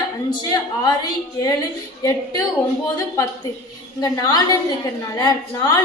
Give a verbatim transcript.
அஞ்சு ஆறு ஏழு எட்டு ஒம்பது பத்து இங்கே நாலுன்னு இருக்கிறதுனால நாலு